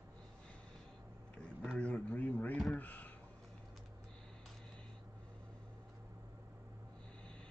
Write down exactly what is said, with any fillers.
Okay, Mariota Green Raiders.